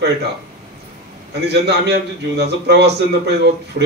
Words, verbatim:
कळटा. आनी जेन्ना आमी आमच्या जिवनाचो प्रवास जेन्ना पळय फुडें